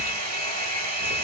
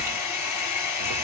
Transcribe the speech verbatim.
(no speech)